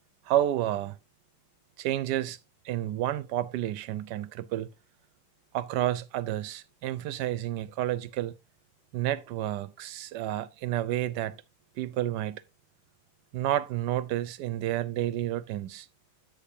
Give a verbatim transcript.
how uh, changes in one population can cripple across others, emphasizing ecological networks uh, in a way that people might not notice in their daily routines.